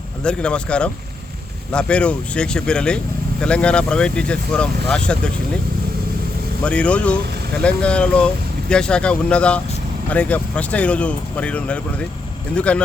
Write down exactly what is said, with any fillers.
అందరికీ నమస్కారం. నా పేరు Sheikh Shabbir Ali, Telangana private teachers forum రాష్ట్ర అధ్యక్షుడిని. మరి ఈరోజు తెలంగాణలో విద్యాశాఖ ఉన్నదా అనే ప్రశ్న ఈరోజు మరి ఈరోజు నెలకొన్నది. ఎందుకన్నా